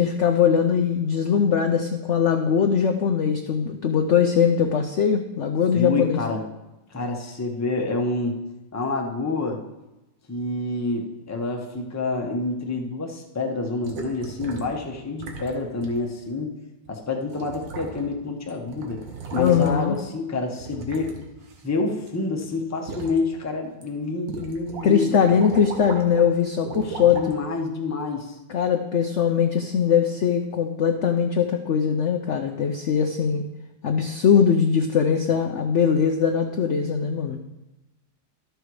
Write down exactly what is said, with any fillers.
Eu ficava olhando e deslumbrado assim com a Lagoa do Japonês. Tu, tu botou isso aí no teu passeio? Lagoa do Fui, Japonês. Cara, cara, você vê, é um, uma lagoa que ela fica entre duas pedras, uma grande assim, embaixo é cheio de pedra também assim. As pedras não tomadas que é meio pontiaguda, mas uhum. a água assim, cara, você vê, vê o fundo assim facilmente, cara, lindo, lindo. Cristalino, cristalino, né? Eu vi só por foto. Demais, demais. Cara, pessoalmente assim, deve ser completamente outra coisa, né, cara? Deve ser assim, absurdo de diferença a beleza da natureza, né, mano?